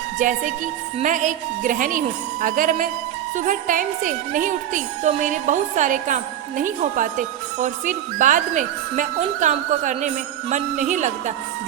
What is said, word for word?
जैसे कि मैं एक गृहिणी हूँ, अगर मैं सुबह टाइम से नहीं उठती तो मेरे बहुत सारे काम नहीं हो पाते और फिर बाद में मैं उन काम को करने में मन नहीं लगता।